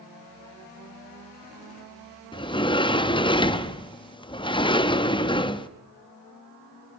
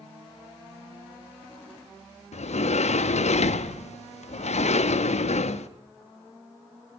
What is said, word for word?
(no speech)